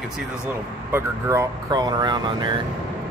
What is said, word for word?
You can see this little bugger crawling around on there.